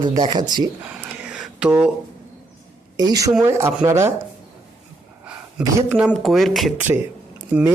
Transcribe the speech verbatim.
দেখাচ্ছি। তো এই সময় আপনারা ভিয়েতনাম কোয়ের ক্ষেত্রে